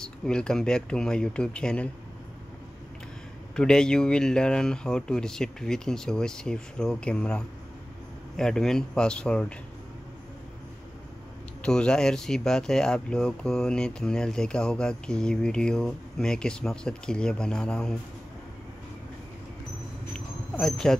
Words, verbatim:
Welcome back to my YouTube channel. Today you will learn how to reset within Xiaomi Pro camera admin password. तो ज़ाहिर सी बात है, आप लोगों ने थंबनेल देखा होगा कि ये वीडियो मैं किस मकसद के लिए बना रहा हूँ। अच्छा,